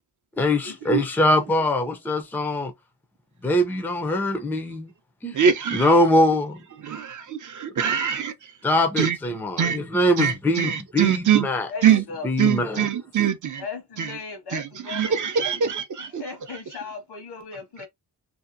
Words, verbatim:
Hey, Sh- hey, Shabba, what's that song? Baby, don't hurt me Yeah. no more. Stop it, Tamar. His name is B B Max. There you go. B Max. That's the name. That's the name. Shout out for you over here playing.